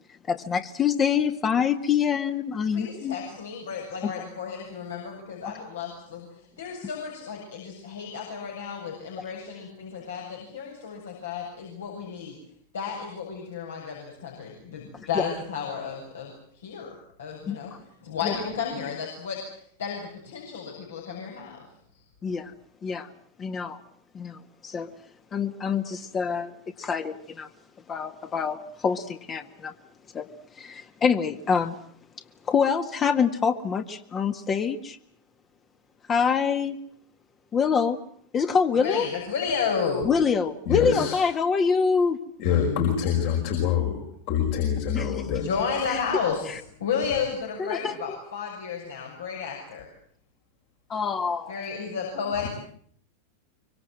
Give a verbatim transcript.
That's next Tuesday, five p m on Please YouTube. text me, like, right beforehand if you remember because I would love to listen. There's so much, like, eh, just hate out there right now with immigration and things like that, that hearing stories like that is what we need. That is what we need to be reminded of in this country. Th that is the power of of here, of, you know, it's why people come here, and that's what that is the potential that people that come here have. Yeah, yeah, I know, I know. So I'm I'm just uh, excited, you know, about about hosting him, you know. So anyway, um, who else haven't talked much on stage? Hi, Willow. Is it called Willow? Really, that's Willio. Willio. Willio, hi, how are you? Yeah, greetings unto woe. Greetings and all that. Join the house. Willio's been a friend for about five years now. Great actor. Oh. Very, he's a poet.